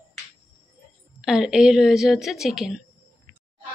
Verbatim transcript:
আর এই রয়েছে হচ্ছে চিকেন।